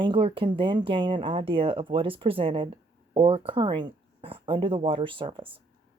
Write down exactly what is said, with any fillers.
The angler can then gain an idea of what is presented or occurring under the water's surface.